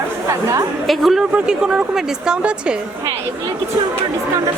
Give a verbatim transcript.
এগুলোর উপর কি কোনো রকমের ডিসকাউন্ট আছে? হ্যাঁ, এগুলোর কিছুর উপর ডিসকাউন্ট আছে।